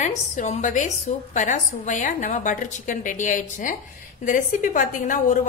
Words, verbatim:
Friends ரொம்பவே சூப்பரா சுவையா நம்ம பட்டர் சிக்கன் ரெடி ஆயிடுச்சு. இந்த ரெசிபி பாத்தீங்கன்னா ஒரு